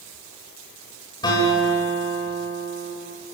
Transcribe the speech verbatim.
(no speech)